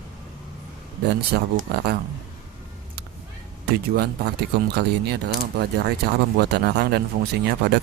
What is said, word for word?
dan Serbuk arang. Tujuan praktikum kali ini adalah mempelajari cara pembuatan arang dan fungsinya pada